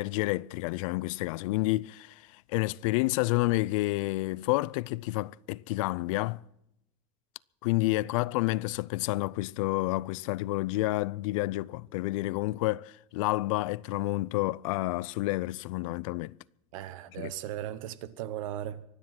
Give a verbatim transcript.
energia elettrica, diciamo in queste case. Quindi è un'esperienza secondo me che è forte e che ti fa e ti cambia. Quindi ecco, attualmente sto pensando a questo, a questa tipologia di viaggio qua, per vedere comunque l'alba e il tramonto eh, sull'Everest fondamentalmente. Eh, deve Cioè, essere veramente spettacolare.